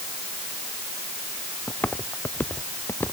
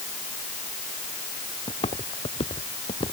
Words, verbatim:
(no speech)